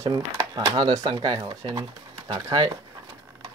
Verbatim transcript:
先把它的上盖哈先打开，